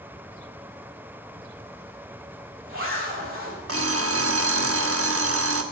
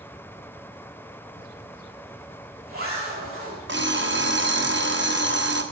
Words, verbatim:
(no speech)